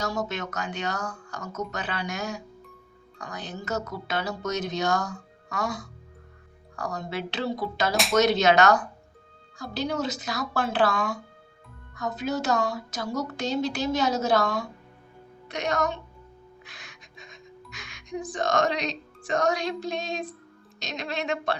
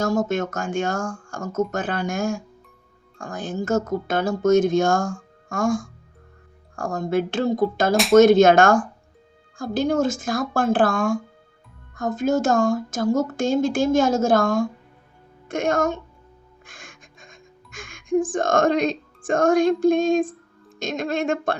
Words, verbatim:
ஆமா போய் உட்காந்தியா? அவன் கூப்பிட்றான்னு. அவன் எங்கே கூப்பிட்டாலும் போயிடுவியா? ஆ அவன் பெட்ரூம் கூப்பிட்டாலும் போயிடுவியாடா அப்படின்னு ஒரு ஸ்லாப் பண்ணுறான். அவ்வளோதான், ஜங்குக் தேம்பி தேம்பி அழுகிறான். தயாங் சாரி சாரி ப்ளீஸ், இனிமே இதை